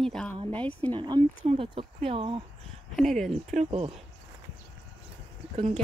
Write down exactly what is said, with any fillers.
날씨는 엄청 더 좋고요. 하늘은 푸르고 긍정